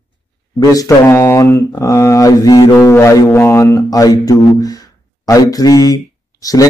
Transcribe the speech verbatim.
based on uh, I zero, I one, I two, I three, select